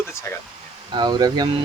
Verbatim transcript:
छगा। और अभी हम